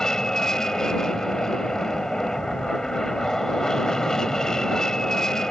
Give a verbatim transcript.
(no speech)